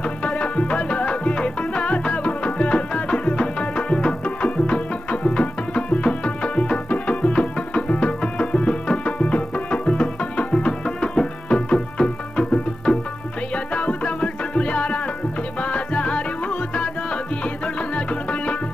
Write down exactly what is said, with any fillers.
(no speech)